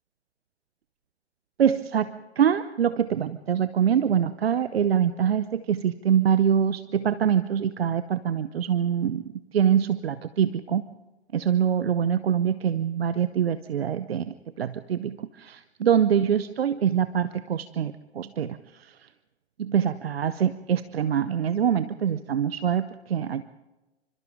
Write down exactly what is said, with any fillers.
Pues acá lo que te, bueno, te recomiendo, bueno, acá eh, la ventaja es de que existen varios departamentos y cada departamento son, tienen su plato típico. Eso es lo, lo bueno de Colombia, que hay varias diversidades de, de plato típico. Donde yo estoy es la parte costera, costera. Y pues acá hace extrema, en ese momento pues estamos suave porque hay